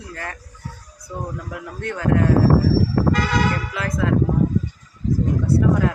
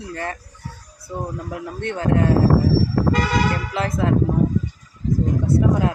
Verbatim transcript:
இல்லை. ஸோ நம்மளை நம்பி வர எம்ப்ளாயிஸாக இருக்கணும், ஸோ கஸ்டமராக